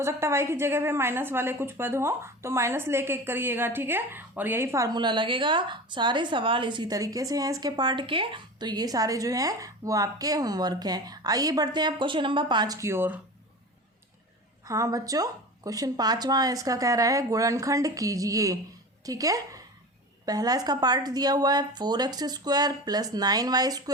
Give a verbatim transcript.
हो सकता है वाई की जगह पे माइनस वाले कुछ पद हों तो माइनस लेके करिएगा, ठीक है। और यही फार्मूला लगेगा। सारे सवाल इसी तरीके से हैं इसके पार्ट के, तो ये सारे जो हैं वो आपके होमवर्क हैं। आइए बढ़ते हैं अब क्वेश्चन नंबर पाँच की ओर। हाँ बच्चों, क्वेश्चन पाँचवा इसका कह रहा है गुणनखंड कीजिए, ठीक है। पहला इसका पार्ट दिया हुआ है four x square plus nine Y square